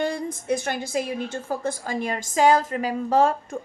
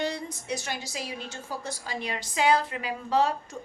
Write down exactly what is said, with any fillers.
is trying to say you need to focus on yourself. Remember to